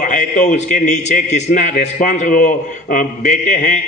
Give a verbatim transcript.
है तो उसके नीचे किसना रेस्पॉन्स वो बेटे हैं